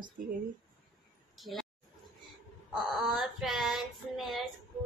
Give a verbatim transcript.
और फ्रेंड्स मेरा स्कूल